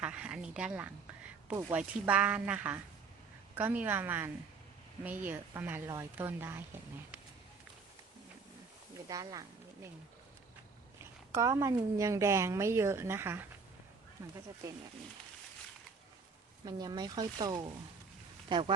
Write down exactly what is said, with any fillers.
อันนี้ด้านหลังปลูกไว้ที่บ้านนะคะก็มีประมาณไม่เยอะประมาณร้อยต้นได้เห็นไหมอยู่ด้านหลังนิดนึงก็มันยังแดงไม่เยอะนะคะมันก็จะเป็นแบบนี้มันยังไม่ค่อยโตแต่ว่า